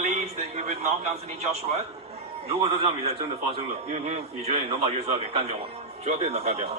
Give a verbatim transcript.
Please that you would knock Anthony Joshua. 如果说这场比赛真的发生了，嗯嗯，你觉得你能把约书亚给干掉吗？就要电脑干掉。